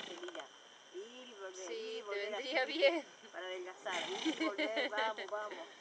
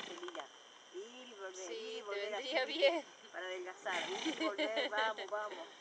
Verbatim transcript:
Lila. Ir y volver, sí, ir y volver. Te vendría bien. Para adelgazar, ir y volver, vamos, vamos.